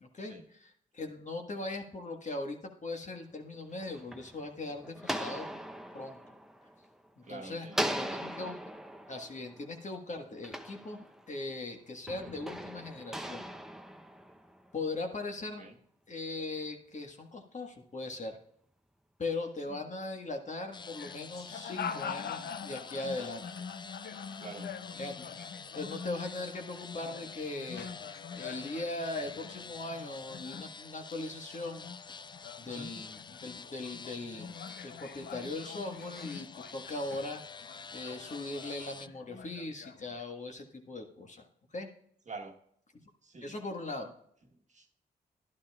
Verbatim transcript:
¿Ok? Sí. Que no te vayas por lo que ahorita puede ser el término medio, porque eso va a quedar defasado pronto. Entonces, claro. Así bien, tienes que buscarte equipos eh, que sean de última generación. Podrá parecer eh, que son costosos, puede ser, pero te van a dilatar por lo menos cinco años de aquí adelante. Claro. Entonces no te vas a tener que preocupar de que el día, el próximo año, una, una actualización del, del, del, del, del propietario del software y te toca ahora eh, subirle la memoria física o ese tipo de cosas. ¿Ok? Claro. Sí. Eso por un lado.